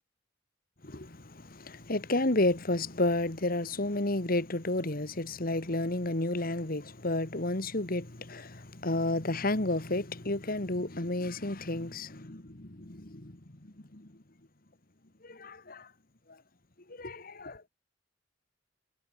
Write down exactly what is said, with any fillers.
It can be at first, but there are so many great tutorials. It's like learning a new language, but once you get uh, the hang of it, you can do amazing things.